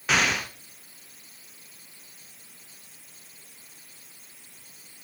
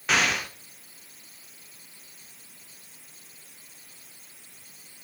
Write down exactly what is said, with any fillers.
(no speech)